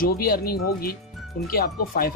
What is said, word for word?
जो भी अर्निंग होगी उनके आपको फाइव